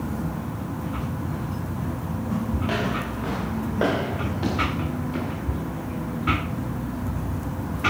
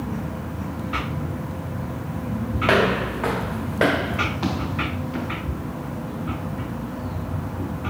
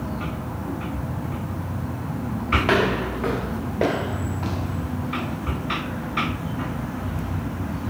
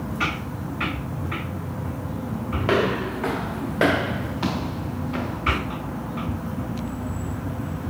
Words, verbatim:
(no speech)